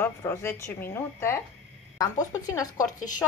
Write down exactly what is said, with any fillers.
vreo zece minute. Am pus puțină scorțișoară